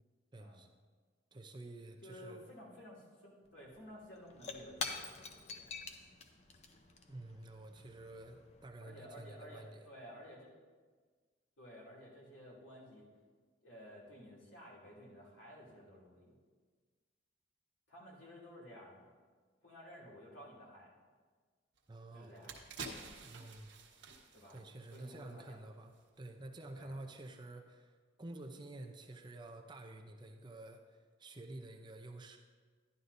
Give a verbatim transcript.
对啊，对，所以就是非常非常对非常显露能力的。嗯，那我其实大概能理解你的观点。对，而且对，而且这些关系，呃，对你的下一辈，对你的孩子其实都是有利益。他们其实都是这样的，互相认识，我就招你的孩子，哦、就是这样。嗯，对吧？对，确实。那这样看的话，对，那这样看的话，确实工作经验其实要大于你的一个学历的一个优势。